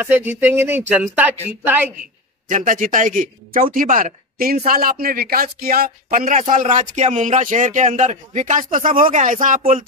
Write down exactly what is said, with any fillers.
से जीतेंगे नहीं, जनता जिताएगी, जनता जिताएगी। चौथी बार तीन साल आपने विकास किया, पंद्रह साल राज किया मुमरा शहर के अंदर, विकास तो सब हो गया ऐसा आप बोलते